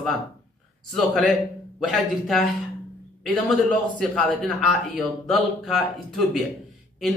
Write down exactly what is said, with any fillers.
sidoo kale waxaa jirta ciidamadii loo sii qaaday dhinaca iyo dalka Ethiopia in